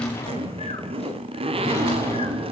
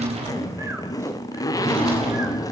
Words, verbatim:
(no speech)